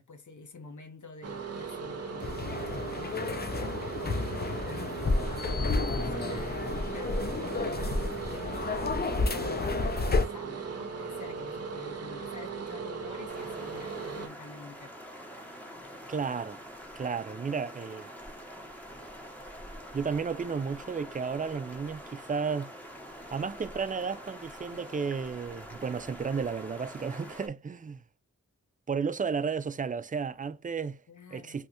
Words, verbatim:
Pues ese momento de... Claro, claro. Mira, eh, yo también opino mucho de que ahora los niños quizás a más temprana edad están diciendo que, bueno, se enteran de la verdad básicamente por el uso de las redes sociales. O sea, antes Claro, existía